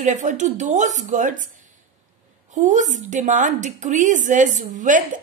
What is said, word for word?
refer to those goods whose demand decreases with